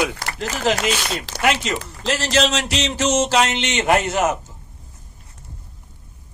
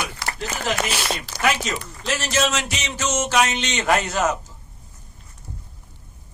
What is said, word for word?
This is the Hague team. Thank you. Ladies and gentlemen, team two, kindly rise up.